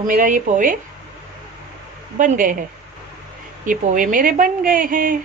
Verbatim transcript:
मेरा ये पोहे बन गए हैं। ये पोहे मेरे बन गए हैं।